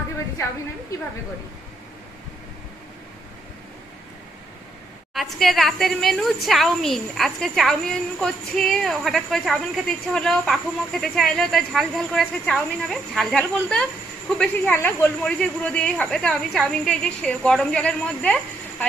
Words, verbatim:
আগে বাজি চাউমিন আমি কিভাবে করি। আজকে রাতের মেনু চাউমিন। আজকে চাউমিন করছি, হঠাৎ করে চাউমিন খেতে ইচ্ছে হলো, পাখুমো খেতে চাইলো, তাই ঝাল ঝাল করে আজকে চাউমিন হবে। ঝাল ঝাল বলতে খুব বেশি ঝাল না, গোলমরিচের গুঁড়ো দিয়েই হবে। তো আমি চাউমিনটা এই যে গরম জলের মধ্যে